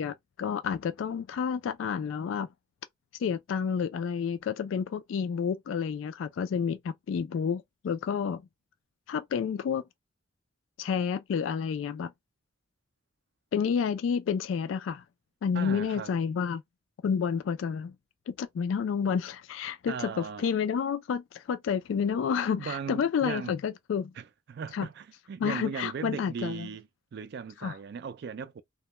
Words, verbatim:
อะก็อาจจะต้อง ถ้าจะอ่านแล้วอะเสียตังค์ หรืออะไรงี้ ก็จะเป็นพวก E-book อะไรอย่างเงี้ยค่ะ ก็จะมีแอป E-book แล้วก็ถ้าเป็นพวกแชต หรืออะไรอย่างเงี้ย แบบ เป็นนิยายที่เป็นแชตอะค่ะ อันนอี้า ไม่แน่ใจครับ ว่าคุณบอลพอจะรู้จักไหมเนาะน้องบอล รอู้า จักกับพี่ไหมเนาะ เข้า เข้าใจพี่ไหมเนาะ บาง แต่ไม่เป็นไรอย่าง ค่ะ ก็คือ ค่ะ อย่าง อย่างเว็บเด็กดมันอาจจะ ี หรือแจ่มใส ค่ะ อันเนี้ย โอเค อันเนี้ยผม